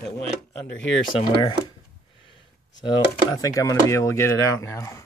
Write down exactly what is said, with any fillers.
that went under here somewhere. So I think I'm going to be able to get it out now.